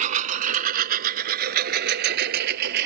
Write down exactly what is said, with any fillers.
(no speech)